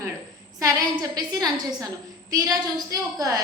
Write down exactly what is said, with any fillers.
సరే అని చెప్పేసి రన్ చేశాను. తీరా చూస్తే ఒక